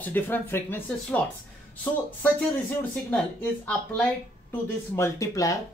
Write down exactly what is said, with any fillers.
different frequency slots. So such a received signal is applied to this multiplier